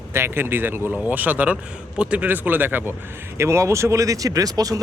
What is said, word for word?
দেখেন ডিজাইনগুলো অসাধারণ, প্রত্যেকটা ড্রেসগুলো দেখাবো এবং অবশ্যই বলে দিচ্ছি ড্রেস পছন্দ